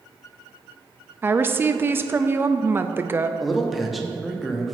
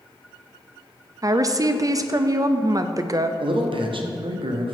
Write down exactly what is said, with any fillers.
I received these from you a month ago. A little pinch, very groove.